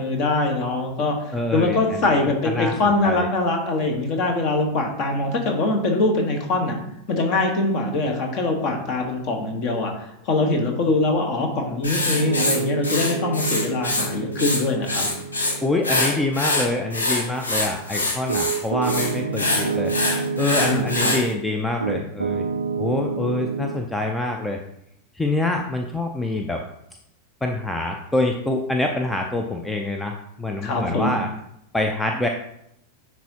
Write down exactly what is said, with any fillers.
ออ ได้เนาะ ก็ เออ หรือไม่ก็ใสอันน่ี้แบบเปก็็นไอน่าคอนนสนใ่าจ รัก ๆ อะไรอย่างงี้ก็ได้ เวลาเรากวาดตามอง ถ้าเกิดว่ามันเป็นรูปเป็นไอคอนน่ะ มันจะง่ายขึ้นกว่าด้วยอะครับ แค่เรากวาดตาบนกล่องอย่างเดียวอะ พอเราเห็นเราก็รู้แล้วว่า อ๋อ กล่องนี้นี่เอง อะไรอย่างเงี้ย เราจะได้ไม่ต้องมาเสียเวลาหาเยอะขึ้นด้วยนะครับ อุ๊ย อันนี้ดีมากเลย อันนี้ดีมากเลยอะ ไอคอนอะ เพราะว่าไม่ ไม่เคยคิดเลย เออ อัน อันนี้ดี ดีมากเลย เออ โอ้ เออ น่าสนใจมากเลย ทีเนี้ยมันชอบมีแบบ ปัญหาโดยตุ อันเนี้ยปัญหาตัวผมเองเลยนะ เหมือน ครัเหมือนว่า บผม ไปฮาร์ดแวร์